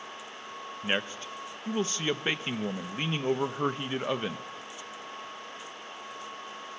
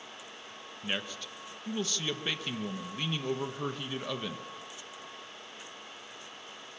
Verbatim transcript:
Next, you will see a baking woman leaning over her heated oven.